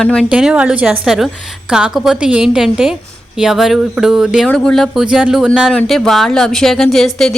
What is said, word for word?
వెంటనే వాళ్ళు చేస్తారు. కాకపోతే ఏంటంటే ఎవరు ఇప్పుడు దేవుడి గుళ్ళో పూజారులు ఉన్నారు అంటే వాళ్ళు అభిషేకం చేస్తే